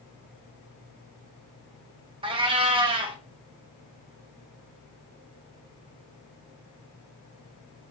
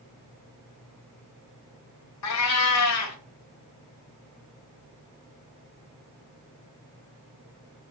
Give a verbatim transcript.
(no speech)